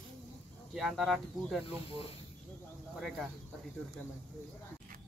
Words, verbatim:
di antara debu dan lumpur mereka tertidur damai.